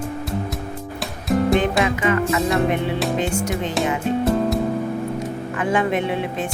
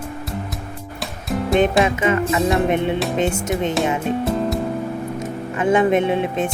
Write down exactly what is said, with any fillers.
వేపాక అల్లం వెల్లుల్లి పేస్ట్ వేయాలి. అల్లం వెల్లుల్లి పేస్ట్